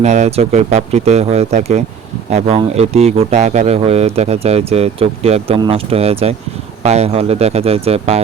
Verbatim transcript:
ন্যাড়ায় চোখের পাপড়িতে হয়ে থাকে এবং এটি গোটা আকারে হয়ে দেখা যায় যে চোখটি একদম নষ্ট হয়ে যায়। পায়ে হলে দেখা যায় যে পায়ে